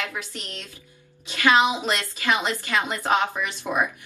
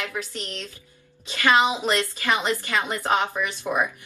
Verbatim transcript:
I've received countless, countless, countless offers for